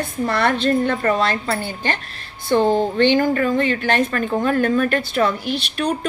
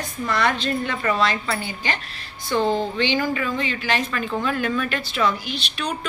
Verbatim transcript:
மார்ஜினில் provide பண்ணியிருக்கேன். So வேணுன்றவங்க utilise பண்ணிக்கோங்க. Limited stock, each two